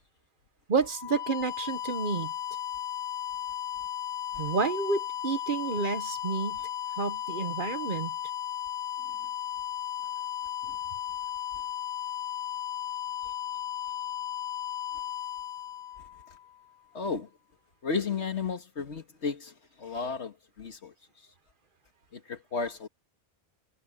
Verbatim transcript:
What's the connection to meat? Why would eating less meat help the environment? Oh, raising animals for meat takes a lot of resources. It requires a